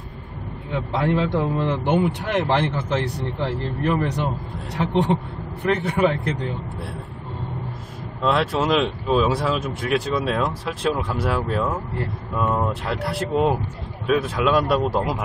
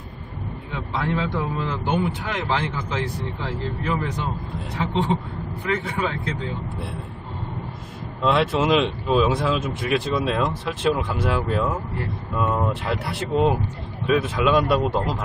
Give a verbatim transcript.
그러니까 많이 밟다 보면 너무 차에 많이 가까이 있으니까 이게 위험해서 네. 자꾸 브레이크를 밟게 돼요. 네네. 어, 하여튼 오늘 또 영상을 좀 길게 찍었네요. 설치 오늘 감사하고요. 예. 어, 잘 타시고 그래도 잘 나간다고 너무